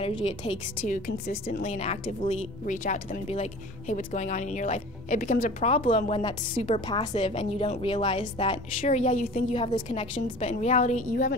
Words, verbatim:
energy it takes to consistently and actively reach out to them and be like, hey, what's going on in your life? It becomes a problem when that's super passive and you don't realize that, sure, yeah, you think you have those connections, but in reality, you haven't